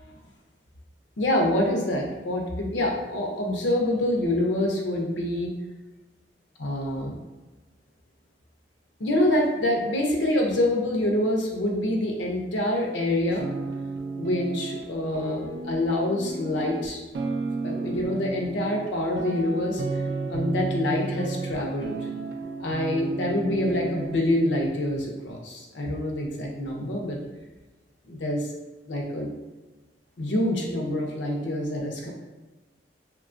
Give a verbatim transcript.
Yeah, what is that? What? Yeah, o- observable universe would be. Uh, you know that that basically observable universe would be the entire area which uh, allows light. Uh, you know, the entire part of the universe um, that light has traveled. I that would be like a billion light years across. I don't know the exact number, but there's like a huge number of light years that has come.